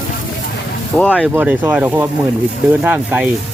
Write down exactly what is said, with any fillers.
โอ้ยบ่ได้ซอยดอกเพราะว่าหมื่นเดินทางไกล